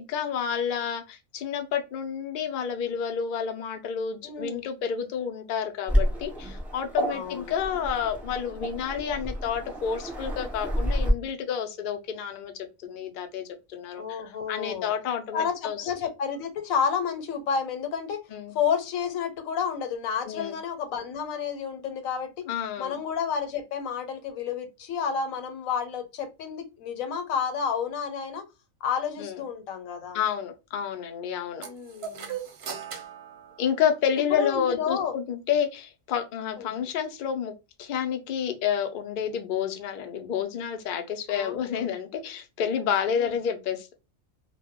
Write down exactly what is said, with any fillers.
ఇంకా వాళ్ళ చిన్నప్పటి నుండి వాళ్ళ విలువలు, వాళ్ళ మాటలు జ హ్మ్. వింటూ పెరుగుతూ ఉంటారు కాబట్టి, అవును. ఆటోమేటిక్‌గా వాళ్ళు వినాలి అనే థాట్ ఫోర్స్‌ఫుల్‌గా కాకుండా ఇన్‌బిల్ట్‌గా వస్తది. ఓకే. నానమ్మ చెప్తుంది, తాతయ్య చెప్తున్నారు ఓహో! అనే థాట్ చాలా ఆటోమేటిక్‌గా చక్కగా వస్తది. చెప్పారు. ఇదైతే చాలా మంచి ఉపాయం. ఎందుకంటే హ్మ్. ఫోర్స్ చేసినట్టు కూడా ఉండదు. హ్మ్. నేచురల్‌గానే ఒక బంధం అనేది ఉంటుంది కాబట్టి, మనం ఆ! గూడా వాళ్ళు చెప్పే మాటలకి విలువిచ్చి, అలా మనం వాళ్ళు చెప్పింది నిజమా? కాదా? అవునా? అని అయినా ఆలోచిస్తూ హ్మ్. ఉంటాం గదా! అవును. అవునండి. అవును. హ్మ్. ఇంకా ఇప్పుడు పెళ్ళిళ్ళలో ఇందులో చూసుకుంటే ఫ ఆహ్, హ్మ్. ఫంక్షన్స్‌లో ముఖ్యానికి ఆహ్, ఉండేది భోజనాలండి. భోజనాలు సాటిస్ఫై ఆ! అవ్వలేదంటే పెళ్లి బాలేదనే జెప్పేస్తా.